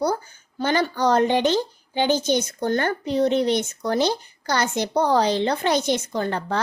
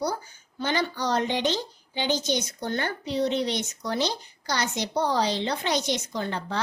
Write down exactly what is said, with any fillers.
పసుపు, మనం already ready చేసుకున్న ప్యూరీ వేసుకొని కాసేపు ఆయిల్లో ఫ్రై చేసుకోండి అబ్బా.